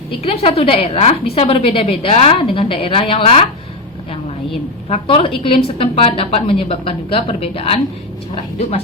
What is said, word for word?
Iklim satu daerah bisa berbeda-beda dengan daerah yang lah yang lain. Faktor iklim setempat dapat menyebabkan juga perbedaan cara hidup masyarakat.